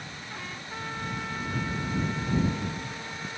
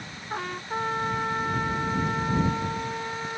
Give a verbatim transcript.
(no speech)